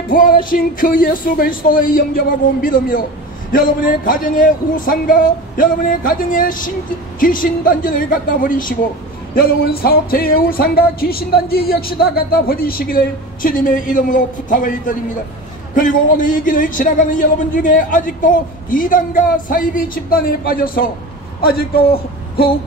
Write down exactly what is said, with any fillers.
부활하신 그 예수 그리스도를 영접하고 믿으며 여러분의 가정의 우상과 여러분의 가정의 신, 귀신단지를 갖다 버리시고 여러분 사업체의 우상과 귀신단지 역시 다 갖다 버리시기를 주님의 이름으로 부탁을 드립니다. 그리고 오늘 이 길을 지나가는 여러분 중에 아직도 이단과 사이비 집단에 빠져서 아직도 그